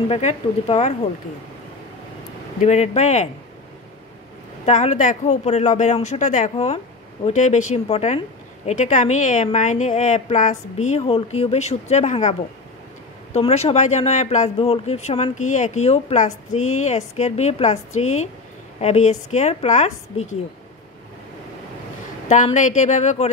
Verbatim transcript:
Bracket to the power whole cube divided by N. তাহলে দেখো উপরে লবের অংশটা দেখো, ওইটাই বেশি ইম্পর্ট্যান্ট। এটাকে আমি এ মাইনে এ প্লাস বি হোল কিউবের সূত্রে ভাঙাবো। তোমরা সবাই জানো এ প্লাস বি হোল কিউব সমান কি, এ cube plus three A square B plus three A B square plus B cube. তা আমরা এটা এভাবে করে